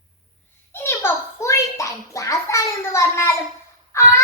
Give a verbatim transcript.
ഇനിയിപ്പോ full time class ആണെന്ന് പറഞ്ഞാലും